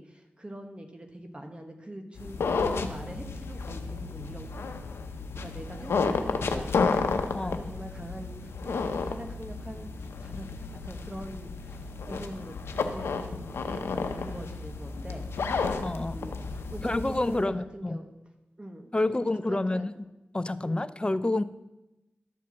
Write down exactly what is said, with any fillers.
그런 얘기를 되게 많이 하는데 그 중 그 말의 핵심은 거의 대부분 이런 거예요. 그러니까 내가 어. 정말 강한 가장 강력한 약간 그런 이론으로 이루어지는 건데 어. 음, 결국은 그러면 어. 음, 결국은 그러면 어 잠깐만 결국은